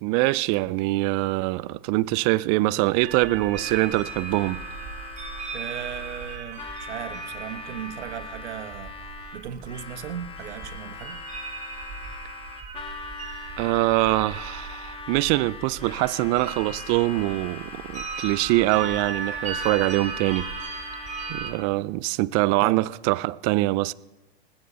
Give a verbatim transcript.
ماشي يعني آه، طب انت شايف ايه مثلا، ايه طيب الممثلين اللي انت بتحبهم؟ آه، مش عارف بصراحة، ممكن نتفرج على حاجة لتوم كروز مثلا، حاجة أكشن ولا حاجة. آه ميشن امبوسيبل، حاسس ان انا خلصتهم وكليشيه قوي يعني ان احنا نتفرج عليهم تاني. آه بس انت لو طب عندك اقتراحات تانية مثلا.